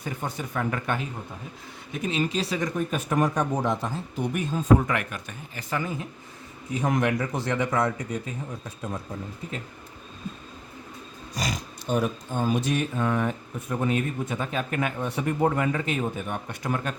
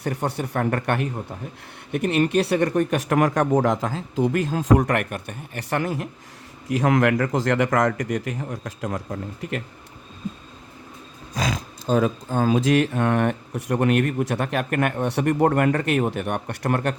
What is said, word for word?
सिर्फ और सिर्फ वेंडर का ही होता है। लेकिन इनकेस अगर कोई कस्टमर का बोर्ड आता है तो भी हम फुल ट्राई करते हैं। ऐसा नहीं है कि हम वेंडर को ज़्यादा प्रायोरिटी देते हैं और कस्टमर को नहीं, ठीक है। और आ, मुझे आ, कुछ लोगों ने ये भी पूछा था कि आपके सभी बोर्ड वेंडर के ही होते हैं तो आप कस्टमर का